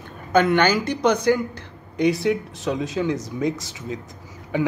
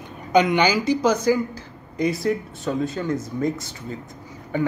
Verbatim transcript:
A ninety percent acid solution is mixed with